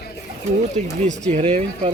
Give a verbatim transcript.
Кутик двісті гривень.